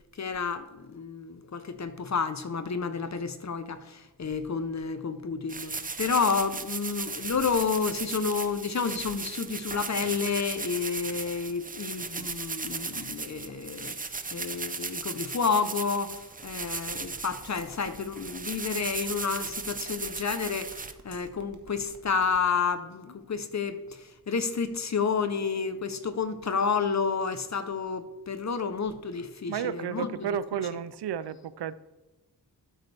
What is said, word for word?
che era mh, qualche tempo fa, insomma prima della perestroika eh, con, con Putin, però mh, loro si sono, diciamo, si sono vissuti sulla pelle eh, il, eh, eh, il coprifuoco, eh, il fatto, cioè sai, per vivere in una situazione del genere eh, con questa, con queste restrizioni, questo controllo è stato per loro molto difficile. Ma io credo che però difficile. Quello non sia l'epoca